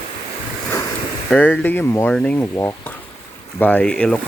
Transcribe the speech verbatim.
Early morning walk by Ilocos